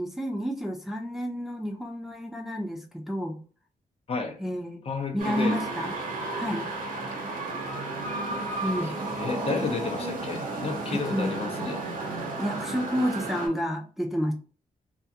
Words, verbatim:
にせんにじゅうさんねんの日本の映画なんですけど、はい。えー、パーフェク見トられデイましズ。た？はい。うん。え、誰が出てましたっけ？なんか聞えっいたことありとね、ますね。役所広司さんが出てまし